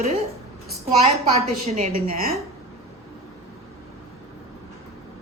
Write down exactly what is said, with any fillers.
ஒரு square partition எடுங்க.